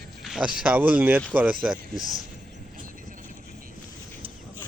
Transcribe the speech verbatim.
আর শাবল net করেছে এক piece.